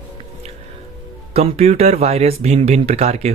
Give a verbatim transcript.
computer virus भिन्न भिन्न प्रकार के